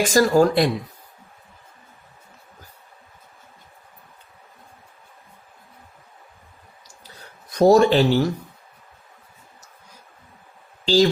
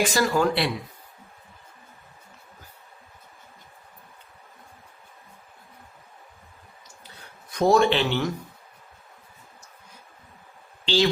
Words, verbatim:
action on N. For any